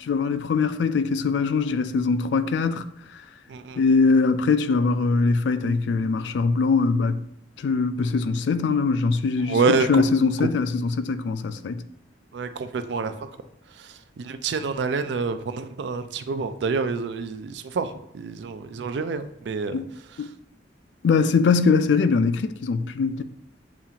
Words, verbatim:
Tu vas avoir les premières fights avec les Sauvageons, je dirais saison trois quatre. Et Mhm. euh, après, tu vas avoir euh, les fights avec euh, les Marcheurs Blancs, euh, bah, tu- bah, saison sept, hein, là, moi, j'en suis, j'y suis, je Ouais, suis à la com- saison sept et à com- la saison sept ça commence à se fight. ouais, complètement à la fin, quoi. Ils nous tiennent en haleine euh, pendant un petit moment. D'ailleurs, ils, ils- ils sont forts. Ils ont, ils ont géré, hein. Mais euh, Bah, c'est parce que la série est bien écrite qu'ils ont pu.